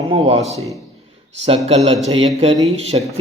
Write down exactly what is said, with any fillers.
అమావాస్య సకల జయకరి శక్తి